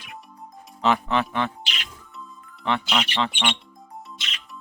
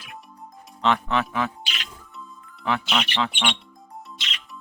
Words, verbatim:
Ay ay ay. Ay ay ay ay.